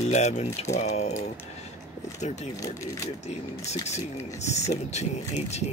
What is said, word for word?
eleven, twelve, thirteen, fourteen, fifteen, sixteen, seventeen, eighteen.